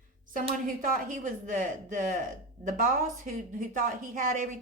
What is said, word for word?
Someone who thought he was the the the boss, who who thought he had everything